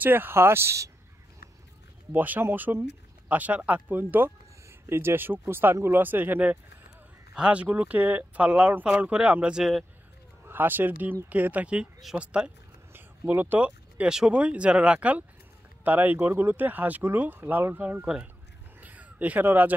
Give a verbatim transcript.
হচ্ছে হাঁস বর্ষা মৌসুম আসার আগ পর্যন্ত এই যে শুকনো স্থানগুলো আছে এখানে হাঁসগুলোকে লালন পালন করে আমরা যে হাঁসের ডিম খেয়ে থাকি সস্তায়, মূলত এসবই যারা রাখাল তারা এই ঘরগুলোতে হাঁসগুলো লালন পালন করে। এখানেও রাজা